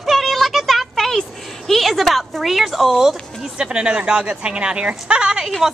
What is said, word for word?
Daddy, look at that face. He is about three years old. He's sniffing another dog that's hanging out here. He wants